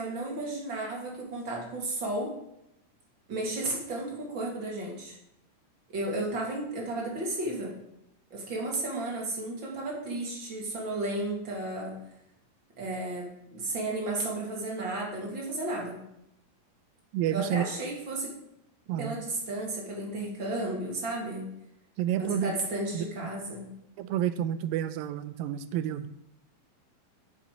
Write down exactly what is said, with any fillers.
Eu não imaginava que o contato com o sol mexesse tanto com o corpo da gente. Eu, eu, tava, eu tava depressiva. Eu fiquei uma semana assim que eu tava triste, sonolenta, é, sem animação pra fazer nada. Eu não queria fazer nada. E aí Eu você até nem, achei que fosse pela ah, distância, pelo intercâmbio, sabe? você nem Quando você tá aproveitou, distante de casa. aproveitou muito bem as aulas, então, nesse período.